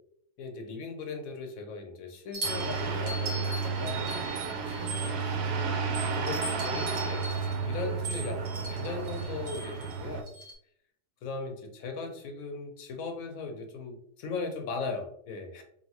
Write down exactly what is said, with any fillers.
이제 리빙 브랜드를 제가 이제 실제 일한 지 약 이 년 정도 됐고요. 그 다음에 이제 제가 지금 직업에서 이제 좀 불만이 좀 많아요. 예.